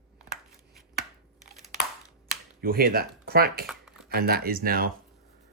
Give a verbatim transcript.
You'll hear that crack, and that is now